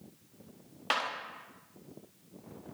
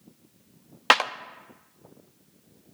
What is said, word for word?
(no speech)